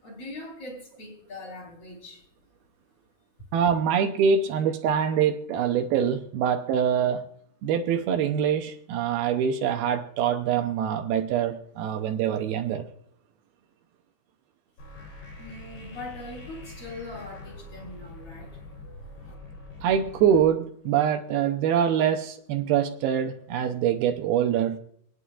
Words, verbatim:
Or do your kids speak the language? Uh, my kids understand it a little, but uh, they prefer English. Uh, I wish I had taught them uh, better uh, when they were younger. Yeah, but uh, you could still uh, teach them now, right? I could, but uh, they are less interested as they get older.